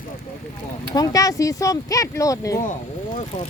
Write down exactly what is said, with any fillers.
ของเจ้าสีส้มแก๊สโหลดนี่โอ้ยขอบ